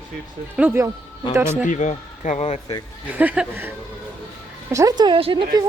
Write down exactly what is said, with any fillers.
Lubią, widocznie. Mam piwo, kawa, efekt. Jedno piwo było do wyboru. Żartujesz, jedno piwo?